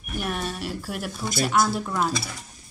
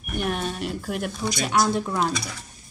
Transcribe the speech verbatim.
uh, could put underground.